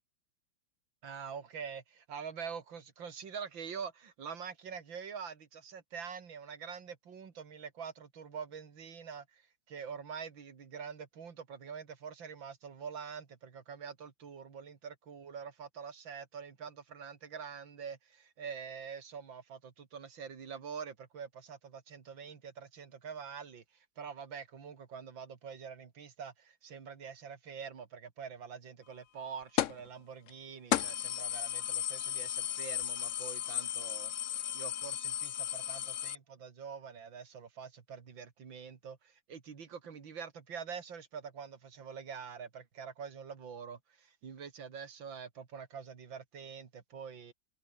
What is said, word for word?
Ah, ok. Ah, vabbè, oh, cos- considera che io la macchina che ho io ha diciassette anni, è una grande punto, millequattrocento turbo a benzina, che ormai di, di grande punto praticamente forse è rimasto il volante perché ho cambiato il turbo, l'intercooler, ho fatto l'assetto, l'impianto frenante grande, eh, insomma ho fatto tutta una serie di lavori per cui è passata da centoventi a trecento cavalli, però vabbè, comunque quando vado poi a girare in pista sembra di essere fermo perché poi arriva la gente con le Porsche, con le Lamborghini, cioè sembra veramente lo stesso di essere fermo, ma poi tanto io ho corso in pista per tanto tempo da giovane, adesso lo faccio per divertimento e ti dico che mi diverto più adesso rispetto a quando facevo le gare perché era quasi un lavoro, invece adesso è proprio una cosa divertente, poi